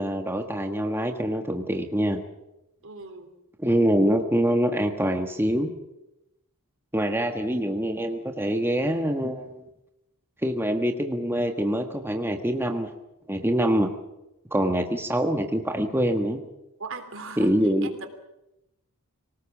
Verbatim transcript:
ờ, đổi tài nhau lái cho nó thuận tiện nha. Ừm. Cái này nó nó nó an toàn xíu. Ngoài ra thì ví dụ như em có thể ghé khi mà em đi tới Buôn Mê thì mới có khoảng ngày thứ năm, ngày thứ năm mà còn ngày thứ sáu, ngày thứ bảy của em nữa. Ủa anh Thì ví dụ em tưởng